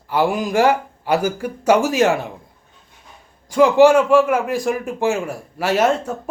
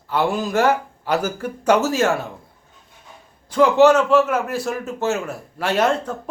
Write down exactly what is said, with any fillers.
அவங்க அதுக்கு தகுதியானவங்க. ஸோ போகிற போக்கில் அப்படியே சொல்லிட்டு போயிடக்கூடாது. நான் யாரும் தப்பு